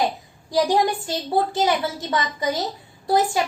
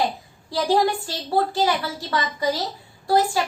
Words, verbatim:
यदि हम state board के लेवल की बात करें तो इस